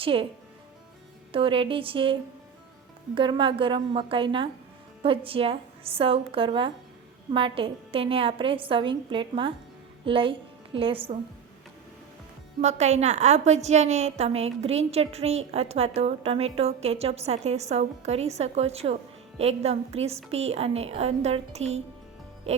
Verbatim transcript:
છે. તો રેડી છે ગરમા ગરમ મકાઈના ભજીયા સર્વ કરવા માટે. તેને આપણે સર્વિંગ પ્લેટમાં લઈ લેશું. મકાઈના આ ભજીયાને તમે ગ્રીન ચટણી અથવા તો ટમેટો કેચઅપ સાથે સર્વ કરી શકો છો. એકદમ ક્રિસ્પી અને અંદરથી